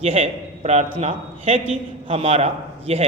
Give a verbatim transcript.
यह प्रार्थना है कि हमारा यह